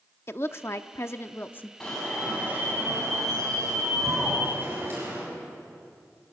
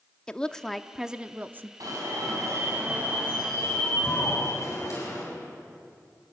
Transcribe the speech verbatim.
It looks like President Wilson.